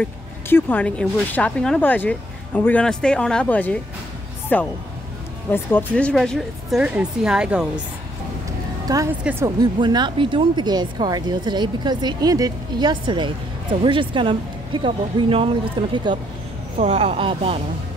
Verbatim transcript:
couponing and we're shopping on a budget, and we're gonna stay on our budget. So let's go up to this register and see how it goes. Guys, guess what? We will not be doing the gas card deal today because it ended yesterday. So we're just gonna pick up what we normally was gonna pick up for our, our bottle.